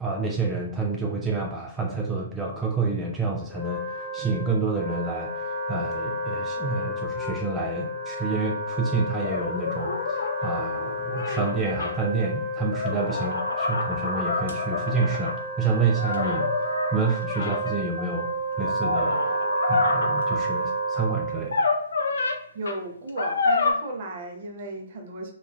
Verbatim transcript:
啊、呃、那些人，他们就会尽量把饭菜做的比较可口一点，这样子才能吸引更多的人来，呃呃就是学生来吃，因为附近它也有那种啊、呃、商店和饭店，他们实在不行，学同学们也可以去附近吃。我想问一下你，你们学校附近有没有类似的，呃就是餐馆之类的？有过，但是后来因为很多